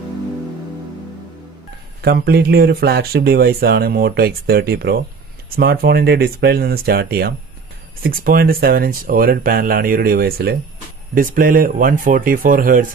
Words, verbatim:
Completely ഒരു flagship device ആണ് motto X thirty pro. Smart ഫോണിന്റെ ഡിസ്പ്ലേയിൽ നിന്ന് സ്റ്റാർട്ട് ചെയ്യാം. Six point seven inch OLED പാനലാണ് ഈ ഒരു ഡിവൈസിൽ. ഡിസ്പ്ലേയിൽ വൺ ഫോർട്ടി ഫോർ ഹെർട്സ്